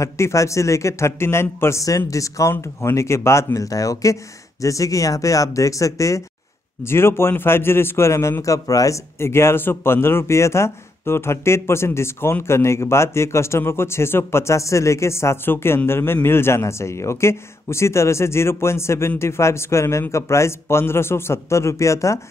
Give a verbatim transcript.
पैंतीस से लेके उनतालीस परसेंट डिस्काउंट होने के बाद मिलता है। ओके, जैसे कि यहाँ पे आप देख सकते हैं zero point five zero square M M का प्राइस ग्यारह सौ पंद्रह रुपये था, तो अड़तीस परसेंट डिस्काउंट करने के बाद ये कस्टमर को छः सौ पचास से लेके सात सौ के अंदर में मिल जाना चाहिए। ओके, उसी तरह से zero point seven five square M M का प्राइस पंद्रह सौ सत्तर रुपया था,